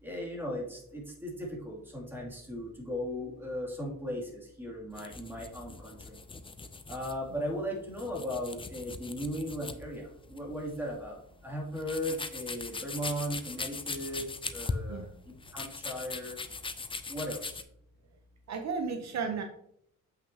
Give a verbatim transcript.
Yeah, you know, it's it's it's difficult sometimes to to go uh, some places here in my in my own country. Uh, but I would like to know about uh, the New England area. What, what is that about? I have heard uh, Vermont, Connecticut, uh, Hampshire. What else? I gotta make sure I'm not.